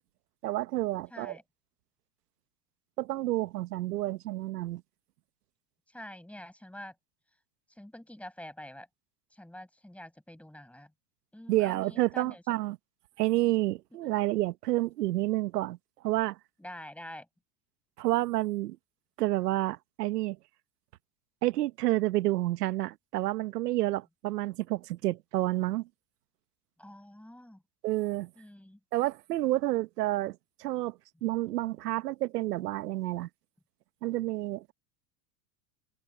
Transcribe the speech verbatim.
แต่ว่าเธออะใช่ก็ก็ต้องดูของฉันด้วยที่ฉันแนะนำใช่เนี่ยฉันว่าฉันเพิ่งกินกาแฟไปแบบฉันว่าฉันอยากจะไปดูหนังแล้วอืมเดี๋เอางี้ยวเธอต้องฟังกันเดี๋ยวฉันไอ้นี่รายละเอียดเพิ่มอีกนิดนึงก่อนเพราะว่าได้ได้เพราะว่ามันจะแบบว่าไอ้นี่ไอ้ที่เธอจะไปดูของฉันอะแต่ว่ามันก็ไม่เยอะหรอกประมาณสิบหกสิบเจ็ดตอนมั้งอ๋อเอออืมแต่ว่าไม่รู้ว่าเธอจะชอบบางบางพาร์ทมันจะเป็นแบบว่ายังไงล่ะมันจะมี